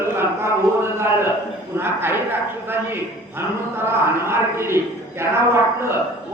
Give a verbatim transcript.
पुन्हा काही राक्षसांनी हनुमंताला हाणमार केली. त्यांना वाटलं